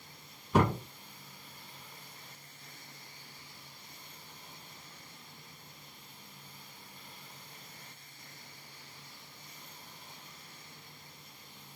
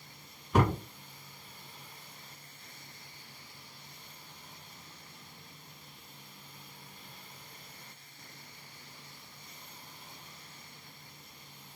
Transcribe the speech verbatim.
(no speech)